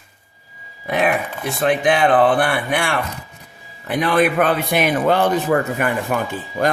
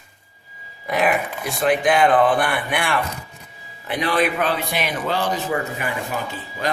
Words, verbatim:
There, just like that, all done. Now, I know you're probably saying the welder's working kind of funky. Well,